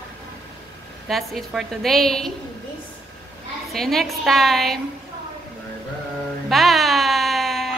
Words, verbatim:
That's it for today. See you next time. Bye-bye. Bye.